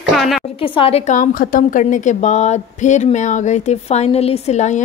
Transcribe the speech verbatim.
खाना के सारे काम ख़त्म करने के बाद फिर मैं आ गई थी फाइनली सिलाइयाँ